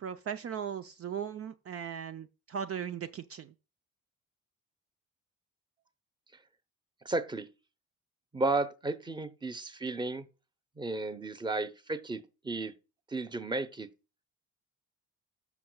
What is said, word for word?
professional Zoom and toddler in the kitchen. Exactly. But I think this feeling and this like fake it, it till you make it.